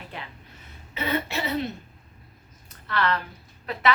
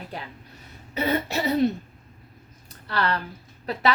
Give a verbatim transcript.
again. um, but that